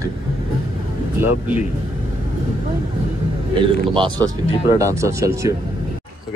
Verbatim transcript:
lovely. Here is the master Tripura dancer Celsius.